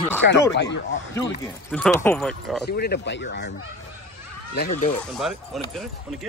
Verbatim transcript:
trying do to it bite again. Your arm. Do it again. Oh my god. She wanted to bite your arm. Let her do it. Want to bite it? Want to get it? Want to get it?